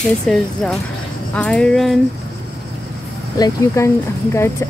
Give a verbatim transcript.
This is uh, iron. Like you can get